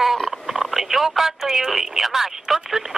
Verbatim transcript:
浄化という、いやまあ一つ